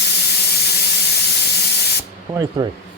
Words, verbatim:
twenty-three.